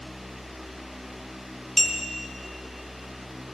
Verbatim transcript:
(no speech)